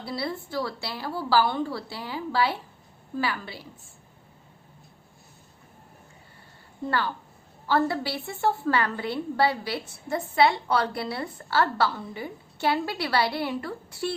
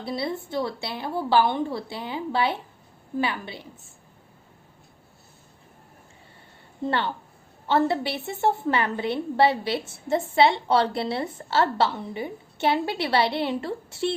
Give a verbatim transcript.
Organelles जो होते हैं वो बाउंड होते हैं bye membranes. Now on the basis of membrane by which the cell organelles are bounded can be divided into three